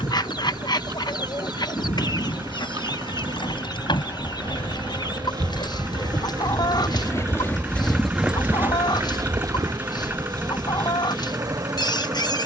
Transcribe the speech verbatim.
(no speech)